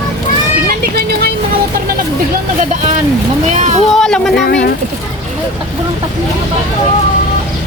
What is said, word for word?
Tingnan-tingnan nyo nga yung mga motor na nagbiglang nagadaan. Mamaya. Oo, alam naman namin. Takbo ng takbo ng bata.